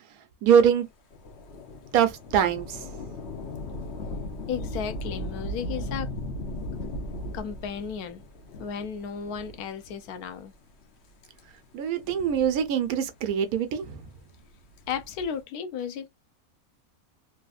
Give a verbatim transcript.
during tough times. Exactly, music is a companion when no one else is around. Do you think music increase creativity? Absolutely, music